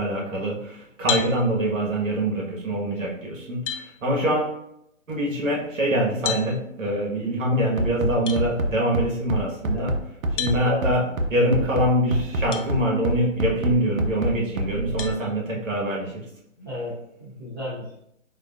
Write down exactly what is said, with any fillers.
alakalı kaygıdan dolayı bazen yarım bırakıyorsun, olmayacak diyorsun. Ama şu an bir içime şey geldi sayende, ee, bir ilham geldi. Biraz daha bunlara devam edesim var aslında. Şimdi ben hatta yarım kalan bir şarkım vardı, onu yapayım diyorum, bir ona geçeyim diyorum. Sonra seninle tekrar haberleşiriz. Evet, güzel.